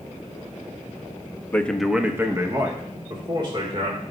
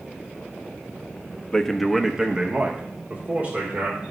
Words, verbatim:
They can do anything they like. Of course they can.